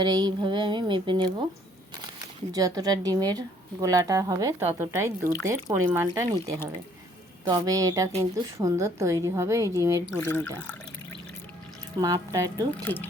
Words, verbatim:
এইভাবে আমি মেপে নেব। যতটা ডিমের গোলাটা হবে ততটাই দুধের পরিমাণটা নিতে হবে, তবে এটা কিন্তু সুন্দর তৈরি হবে এই ডিমের পুডিংটা। মাপটা একটু ঠিক